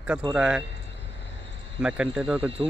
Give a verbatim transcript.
दिक्कत हो रहा है। मैं कंटेनर को जूम